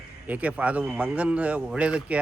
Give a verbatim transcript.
ಏಕೆ ಅದು ಮಂಗನ ಹೊಳೆಯೋದಕ್ಕೆ